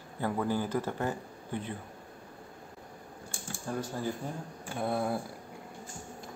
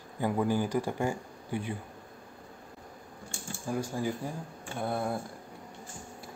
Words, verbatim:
Yang kuning itu T P tujuh. Lalu selanjutnya uh,